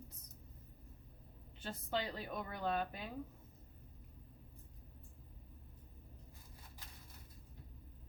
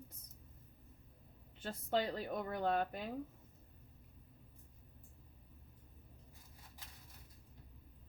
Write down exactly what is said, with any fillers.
just slightly overlapping.